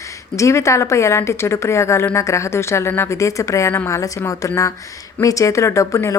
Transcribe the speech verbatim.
జీవితాలపై ఎలాంటి చెడు ప్రయోగాలున్నా, గ్రహదోషాలున్నా, విదేశీ ప్రయాణం ఆలస్యం అవుతున్నా, మీ చేతిలో డబ్బు నిలవ